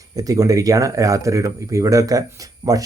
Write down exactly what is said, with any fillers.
എത്തിക്കൊണ്ടിരിക്കുകയാണ്. രാത്രിയിലും ഇപ്പോൾ ഇവിടെയൊക്കെ ഭക്ഷണം